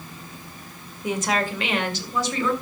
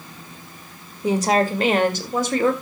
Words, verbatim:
The entire command was reorganized.